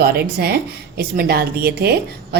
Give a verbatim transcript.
florets हैं इसमें डाल दिए थे और